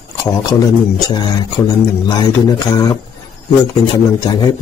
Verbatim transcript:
ขอคนละหนึ่งแชร์คนละหนึ่งไลค์ด้วยนะครับเพื่อเป็นกำลังใจให้